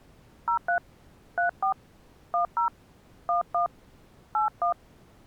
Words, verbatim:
(no speech)